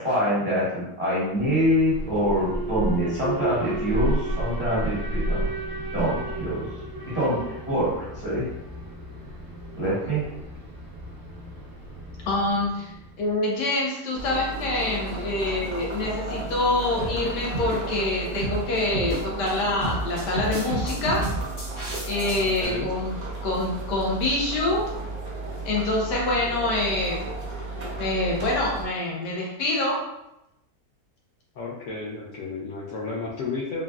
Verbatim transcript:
find that I need or don't need. Sometimes it use, sometimes it don't, don't use. It don't work, sorry. Let me. Um, eh, James, tú sabes que eh, necesito irme porque tengo que tocar la, la sala de música eh, con, con, con Bijou. Entonces, bueno, eh, eh, bueno, me, me despido. Ok, ok, no hay problema. ¿Tú dices?